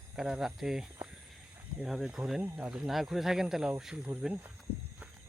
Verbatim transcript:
কারা রাতে এভাবে ঘোরেন, আর যদি না ঘুরে থাকেন তাহলে অবশ্যই ঘুরবেন।